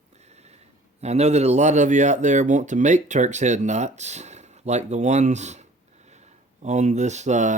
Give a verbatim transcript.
I know that a lot of you out there want to make Turk's head knots like the ones on this uh,